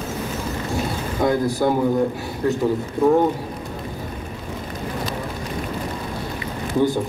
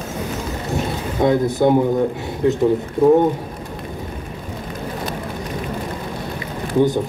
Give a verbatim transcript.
Ajde Samuele, pištolj u futrolu. Visok.